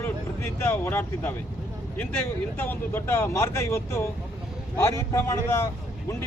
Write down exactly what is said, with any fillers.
ಪ್ರತಿನಿತ್ಯ ಓಡಾಡ್ತಿದ್ದಾವೆ. ಇಂಥ ಇಂಥ ಒಂದು ದೊಡ್ಡ ಮಾರ್ಗ ಇವತ್ತು ಭಾರೀ ಪ್ರಮಾಣದ ಗುಂಡಿ